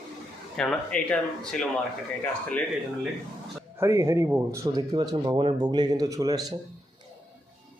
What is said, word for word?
কেননা এইটা ছিল মার্কেটে, এটা আসতে লেট, এই জন্য লেট। হরি হরি বল। সো দেখতে পাচ্ছেন ভগবানের ভোগ নিয়ে কিন্তু চলে আসছে।